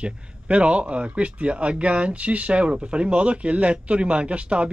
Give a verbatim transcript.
però eh, questi agganci servono per fare in modo che il letto rimanga stabile